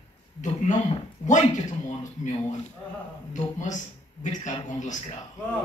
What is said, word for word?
दोपनम one कित मोन म्योन दोपमस बित कर गोंदलस क्रा